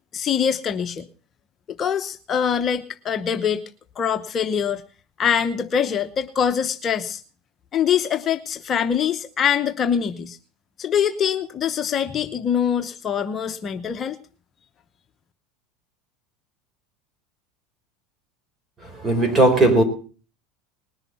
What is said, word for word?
serious condition because uh, like a debit crop failure and the pressure that causes stress, and this affects families and the communities. So do you think the society ignores farmers mental health? When we talk about